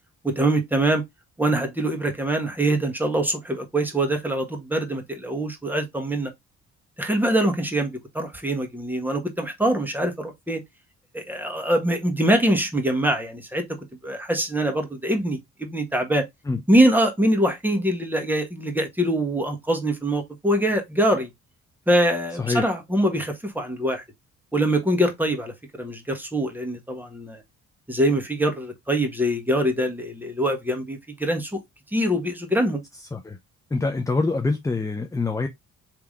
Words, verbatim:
وتمام التمام، وأنا هادّي له إبرة كمان هيهدى إن شاء الله والصبح يبقى كويس وهو داخل على دور برد ما تقلقوش وعايز أطمّنا. تخيل بقى ده لو ما كانش جنبي كنت هاروح فين وآجي منين؟ وأنا كنت محتار مش عارف أروح فين. آآ م دماغي مش مجمّعة، يعني ساعتها كنت بابقى حاسس إن أنا برضه ده ابني، ابني تعبان. إمم. مين أ مين الوحيد اللي لجأ لجأت له وأنقذني في الموقف؟ هو جا جاري. صحيح. فبصراحة هم بيخفّفوا عن الواحد، ولمّا يكون جار طيب على فكرة مش جار سوء، لإن طبعًا زي ما في جار طيب زي جاري ده ال ال اللي واقف جنبي، في جيران سوء كتير وبيأذوا جيرانهم. صحيح. أنت أنت برضه قابلت النوعية